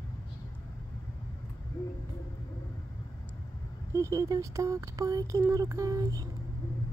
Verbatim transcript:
You hear those dogs barking, little guy?